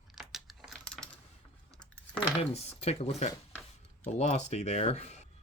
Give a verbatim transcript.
Let's go ahead and take a look at velocity there.